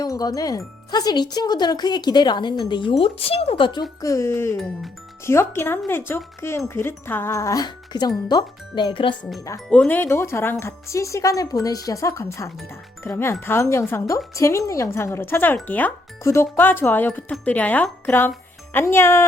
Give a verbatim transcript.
온 거는 사실 이 친구들은 크게 기대를 안 했는데 이 친구가 조금 귀엽긴 한데 조금 그렇다 그 정도? 네, 그렇습니다. 오늘도 저랑 같이 시간을 보내주셔서 감사합니다. 그러면 다음 영상도 재밌는 영상으로 찾아올게요. 구독과 좋아요 부탁드려요. 그럼 안녕!